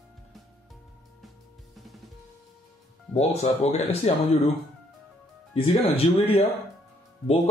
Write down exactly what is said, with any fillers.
Bolsa, porque decíamos, Yuru. Y siguen el Jubilee, Bolsa.